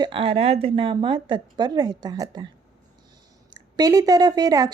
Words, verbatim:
આરાધનામાં તત્પર રહેતા હતા. પેલી તરફ એ રાક્ષસ